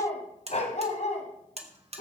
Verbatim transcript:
(no speech)